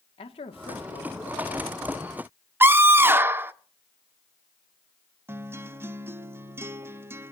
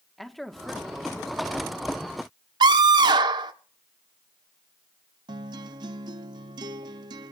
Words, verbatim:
After a first